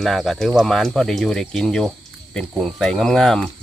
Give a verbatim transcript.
หน้าก็ถือว่ามันพอได้อยู่ได้กินอยู่เป็นกุ้งใส่งามๆ